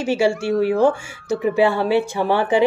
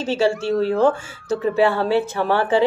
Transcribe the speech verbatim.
भी गलती हुई हो तो कृपया हमें क्षमा करें।